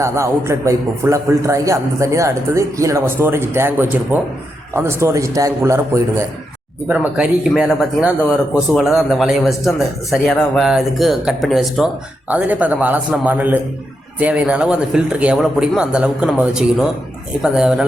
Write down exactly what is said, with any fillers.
அதான் outlet pipe ஃபுல்லாக filter ஆகி அந்த தண்ணி தான் அடுத்தது கீழே நம்ம ஸ்டோரேஜ் டேங்க் வச்சுருப்போம், அந்த ஸ்டோரேஜ் டேங்க் உள்ளார போயிடுங்க. இப்போ நம்ம கறிக்கு மேலே பார்த்திங்கன்னா அந்த ஒரு கொசு வலை தான் அந்த வலையை வச்சுட்டு அந்த சரியான வ இதுக்கு கட் பண்ணி வச்சிட்டோம். அதிலே இப்போ நம்ம அலசின மணல் தேவையான அளவு அந்த ஃபில்டருக்கு எவ்வளோ பிடிக்குமோ அந்த அளவுக்கு நம்ம வச்சுக்கணும். இப்போ அந்த